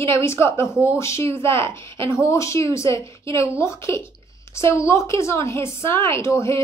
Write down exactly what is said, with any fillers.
You know, he's got the horseshoe there, and horseshoes are, you know, lucky. So luck is on his side or her